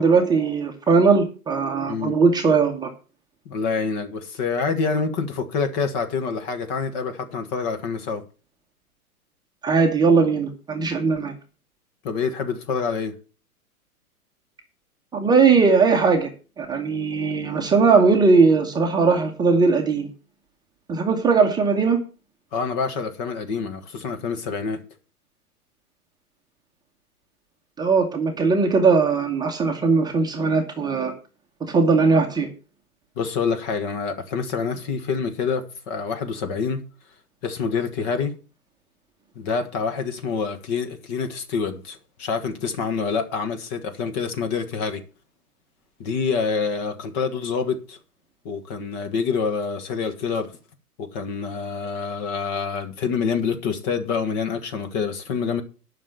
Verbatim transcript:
دلوقتي فاينل امم فمضغوط شوية والله. الله يعينك، بس عادي يعني، ممكن تفك لك كده ساعتين ولا حاجة، تعالى نتقابل حتى نتفرج على فيلم سوا. عادي يلا بينا، ما عنديش أدنى مانع. طب ايه تحب تتفرج على ايه؟ والله أي حاجة يعني، بس أنا ميولي صراحة رايح الفترة دي القديم. بتحب تتفرج على أفلام قديمة؟ اه انا بعشق الافلام القديمة، خصوصا افلام السبعينات. اه طب ما تكلمني كده عن أحسن أفلام أفلام السبعينات و... وتفضل أنهي واحد فيهم؟ بص اقول لك حاجة، أنا افلام السبعينات في فيلم كده في واحد وسبعين اسمه ديرتي هاري. ده بتاع واحد اسمه كلي... كلينت ستيوارت، مش عارف انت تسمع عنه ولا لا. عمل سلسلة افلام كده اسمها ديرتي هاري. دي آه، كان طالع دور ظابط، وكان بيجري ورا سيريال كيلر. وكان آه، آه، فيلم مليان بلوت تويستات بقى ومليان اكشن وكده، بس فيلم جامد.